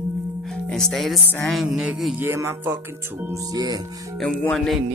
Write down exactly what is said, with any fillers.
and stay the same, nigga. Yeah, my fucking tools, yeah. And one they need.